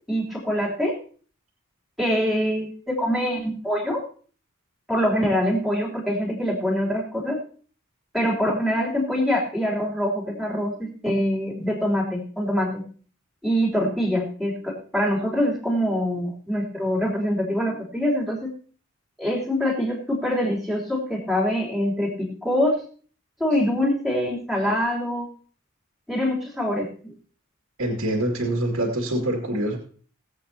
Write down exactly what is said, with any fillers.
y chocolate, que se come en pollo, por lo general en pollo, porque hay gente que le pone otras cosas, pero por lo general es en pollo y, a- y arroz rojo, que es arroz este, de tomate, con tomate, y tortillas, que es, co- para nosotros es como nuestro representativo de las tortillas, entonces es un platillo súper delicioso que sabe entre picoso y dulce y salado, tiene muchos sabores. Entiendo, entiendo, es un plato súper curioso.